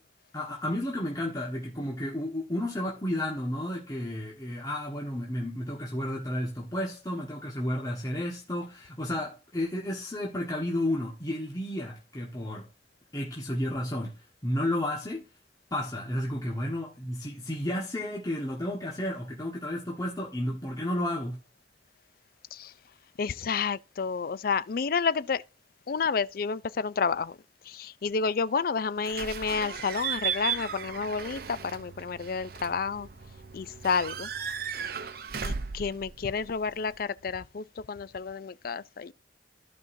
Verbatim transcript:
A, a mí es lo que me encanta, de que como que u- uno se va cuidando, ¿no? De que, eh, ah, bueno, me, me- me tengo que asegurar de traer esto puesto, me tengo que asegurar de hacer esto. O sea, e- e- es eh, precavido uno. Y el día que por X o Y razón no lo hace, pasa. Es así como que, bueno, si, si ya sé que lo tengo que hacer o que tengo que traer esto puesto, ¿y no- por qué no lo hago? Exacto. O sea, mira lo que te... Una vez yo iba a empezar un trabajo y digo yo, bueno, déjame irme al salón, arreglarme, ponerme bonita para mi primer día del trabajo y salgo y que me quieren robar la cartera justo cuando salgo de mi casa.